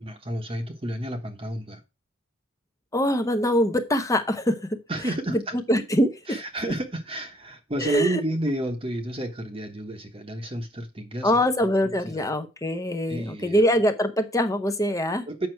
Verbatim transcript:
Nah, kalau saya itu kuliahnya delapan tahun, Mbak. Oh, delapan tahun, betah, Kak? Betah berarti. Masalahnya gini, waktu itu saya kerja juga sih, Kak, dari semester tiga Oh, sampai sambil kerja, semester oke oke. Jadi iya. agak terpecah fokusnya ya? Tapi